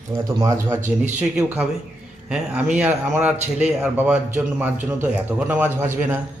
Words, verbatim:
এত মাছ ভাজছে, নিশ্চয়ই কেউ খাবে। হ্যাঁ, আমি আর আমার আর ছেলে আর বাবার জন্য মার জন্য তো এত কটা মাছ ভাজবে না।